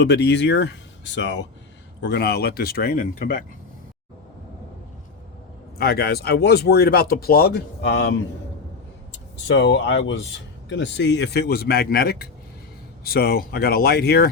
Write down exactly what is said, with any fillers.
little bit easier. So we're gonna let this drain and come back. All right, guys, I was worried about the plug. Um, so I was gonna see if it was magnetic. So I got a light here.